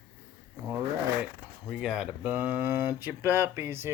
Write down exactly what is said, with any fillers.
All right, we got a bunch of puppies here.